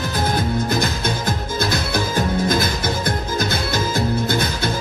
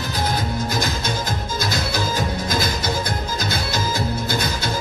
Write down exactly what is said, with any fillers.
(no speech)